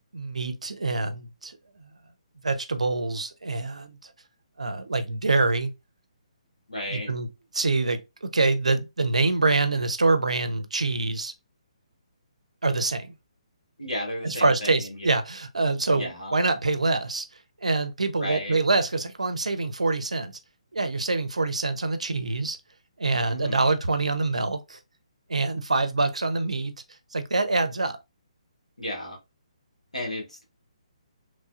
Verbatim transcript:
meat and uh, vegetables and uh, like dairy, you Right. can see that okay, the the name brand and the store brand cheese are the same Yeah, they're the as far same as taste. thing, yeah. Yeah. Uh, so Yeah, why not pay less? And people won't pay right. less because like, well, I'm saving forty cents. Yeah, you're saving forty cents on the cheese and a Mhm. dollar twenty on the milk and five bucks on the meat. It's like that adds up. Yeah, and it's